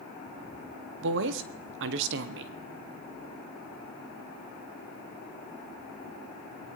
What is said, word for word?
Boys, understand me.